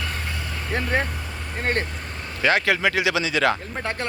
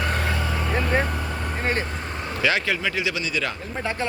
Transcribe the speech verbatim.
ಏನ್ರಿ ಏನು ಹೇಳಿ? ಯಾಕೆ ಹೆಲ್ಮೆಟ್ ಇಲ್ಲದೆ ಬಂದಿದ್ದೀರಾ? ಹೆಲ್ಮೆಟ್ ಹಾಕಲ್ಲ.